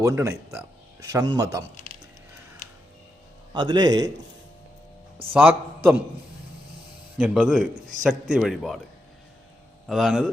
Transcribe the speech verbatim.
ஒன்றிணைத்தார். ஷண்மதம். அதிலே சாக்தம் என்பது சக்தி வழிபாடு. அதானது